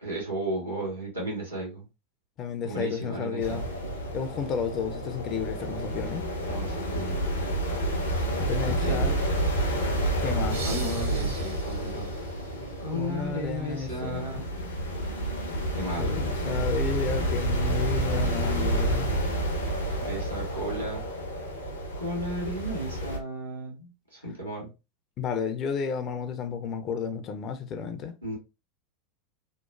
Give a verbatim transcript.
Eso, oh, oh, y también de Psycho. También de Psycho se nos Buenísima, ha buenísima. olvidado. Tengo junto a los dos. Esto es increíble, esta conversación, ¿eh? No, sí, sí. Demencial. ¿Qué más? Amanecí con con una promesa. promesa. Qué mal. Yo no sabía que me iba a enamorar. Esa cola con harina y sal. Es un temor. Vale, yo de Marmotes tampoco me acuerdo de muchas más, sinceramente. Mm,